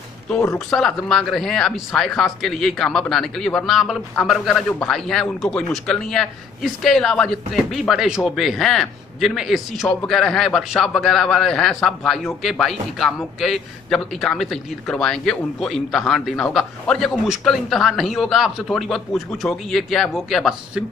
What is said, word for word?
तो रुखसार आजम मांग रहे हैं अभी साए खास के लिए इकामा बनाने के लिए, वरना अमर अमर वगैरह जो भाई हैं उनको कोई मुश्किल नहीं है। इसके अलावा जितने भी बड़े शोबे हैं जिनमें एसी शॉप वगैरह हैं, वर्कशॉप वगैरह वाले हैं, सब भाइयों के भाई इकामों के जब इकामे तजदीद करवाएंगे उनको इम्तहान देना होगा। और ये कोई मुश्किल इम्तहान नहीं होगा, आपसे थोड़ी बहुत पूछ पूछ होगी ये क्या है वो क्या है, बस सिंपल